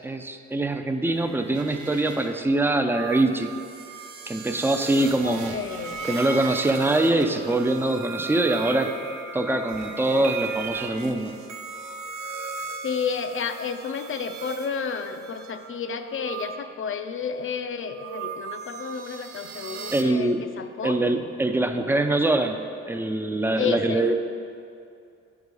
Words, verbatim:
es, él es argentino, pero tiene una historia parecida a la de Avicii, que empezó así como que no lo conocía nadie y se fue volviendo conocido y ahora toca con todos los famosos del mundo. Sí, eso me enteré por, por Shakira, que ella sacó el, eh, no me acuerdo el nombre de la canción el, que sacó. El, el, el que las mujeres no lloran, el, la, la que le...